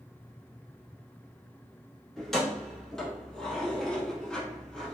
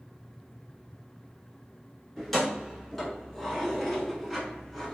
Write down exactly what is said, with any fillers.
(no speech)